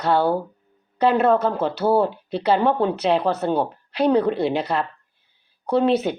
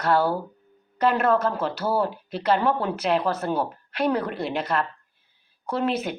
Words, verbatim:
เขาการรอคำขอโทษคือการมอบกุญแจความสงบให้มือคนอื่นนะครับคุณมีสิทธิ์